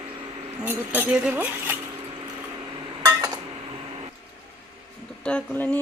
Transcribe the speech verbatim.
দুধটা দিয়ে দেব। দুধটা গুলে নিয়ে